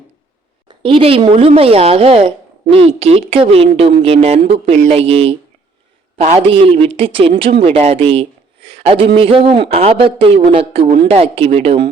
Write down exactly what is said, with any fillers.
இதை முழுமையாக நீ கேட்க வேண்டும் என் அன்பு பிள்ளையே. பாதியில் விட்டு சென்றும் விடாதே. அது மிகவும் ஆபத்தை உனக்கு உண்டாக்கிவிடும்.